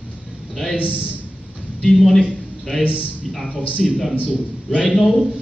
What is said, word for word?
That is demonic. That is the act of Satan. So right now,